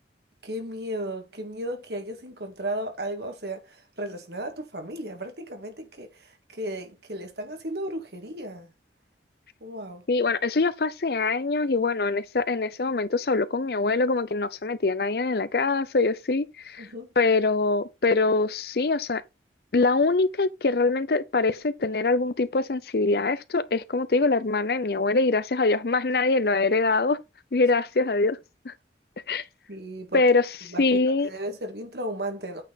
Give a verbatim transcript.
Qué miedo, qué miedo que hayas encontrado algo, o sea, relacionado a tu familia, prácticamente que, que, que le están haciendo brujería. Wow. Y bueno, eso ya fue hace años y bueno, en ese, en ese momento se habló con mi abuelo como que no se metía nadie en la casa y así, pero, pero sí, o sea, la única que realmente parece tener algún tipo de sensibilidad a esto es, como te digo, la hermana de mi abuela y gracias a Dios más nadie lo ha heredado, gracias a Dios. Sí, porque Pero me imagino que sí, debe ser bien traumante, ¿no?